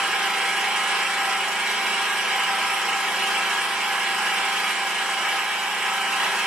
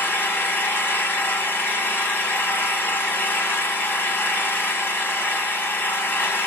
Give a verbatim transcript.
(no speech)